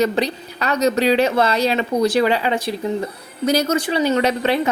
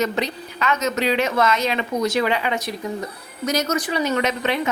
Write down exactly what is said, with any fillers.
ഗബ്രി. ആ ഗബ്രിയുടെ വായാണ് പൂജ ഇവിടെ അടച്ചിരിക്കുന്നത്. ഇതിനെക്കുറിച്ചുള്ള നിങ്ങളുടെ അഭിപ്രായം